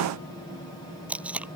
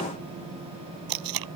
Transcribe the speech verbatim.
(no speech)